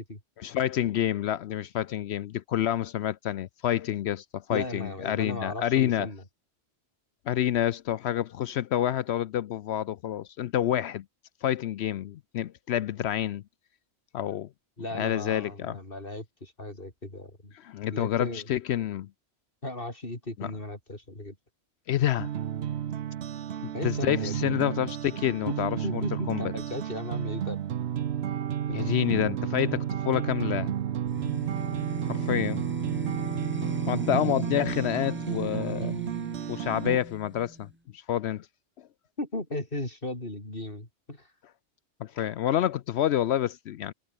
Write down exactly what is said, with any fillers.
مش فايتنج جيم، لا دي مش فايتنج جيم، دي كلها مسميات تانية. فايتنج يا اسطى، لا فايتنج ما يبقى انا ما ارينا، اعرفش ارينا المسمى. ارينا يا اسطى، وحاجه بتخش انت وواحد تقعدوا تدبوا في بعض وخلاص، انت وواحد. فايتنج جيم بتلعب بدراعين او لا انا ما الى ذلك ما, أو. ما لعبتش حاجه زي كده. انت ما لعبت جربتش تيكن؟ لا ما اعرفش ايه تيكن دي، ما ما. لعبتهاش قبل كده. ايه ده؟ انت لسه ازاي في ما السن ده ما تعرفش تيكن وما تعرفش مورتال ما كومبات؟ لعبتهاش يا عم، اعمل ايه ده؟ يا ديني، ده انت فايتك طفوله كامله حرفيا. مقضيها مقضيها خناقات و... وشعبيه في المدرسه، مش فاضي انت. مش فاضي للجيم. حرفيا، ولا انا كنت فاضي والله، بس يعني